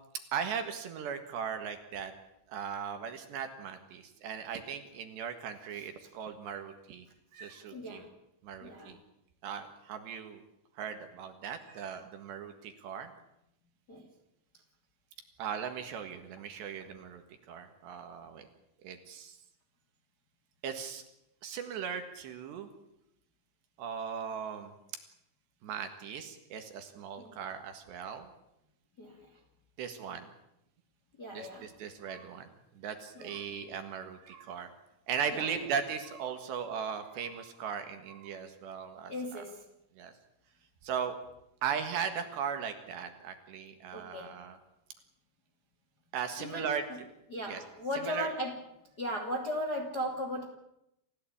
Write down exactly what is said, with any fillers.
I have a similar car like that, uh, but it's not Matis. And I think in your country it's called Maruti, Yeah, Suzuki yeah. Maruti. Uh, have you heard about that? The the Maruti car. Yes. Uh, let me show you. Let me show you the Maruti car. Uh, wait, it's it's similar to um, Matis. It's a small Mm. car as well. Yeah, yeah. This one. Yeah, This yeah. this this red one. That's Yeah. a, a Maruti car, and I Yeah, believe that is also a famous car in India as well as uh, insist. yes. So I had a car like that actually, Okay. uh, uh similar to Even, yes, yeah, similar. whatever I, yeah, whatever I talk about